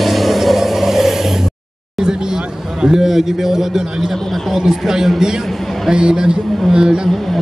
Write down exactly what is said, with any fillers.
Les amis, le numéro vingt-deux, alors évidemment maintenant on n'ose plus rien dire. Et l'avion, euh, l'avant